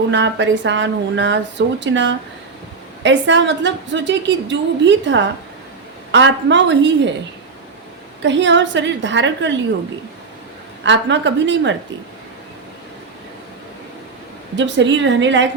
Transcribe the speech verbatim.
रोना, परेशान होना, सोचना, ऐसा मतलब सोचे कि जो भी था आत्मा वही है, कहीं और शरीर धारण कर ली होगी। आत्मा कभी नहीं मरती। जब शरीर रहने लायक